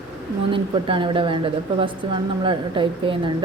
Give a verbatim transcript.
മൂന്ന് ഇൻപുട്ടാണ് ഇവിടെ വേണ്ടത്. അപ്പോൾ ഫസ്റ്റ് വൺ നമ്മൾ ടൈപ്പ് ചെയ്യുന്നുണ്ട്.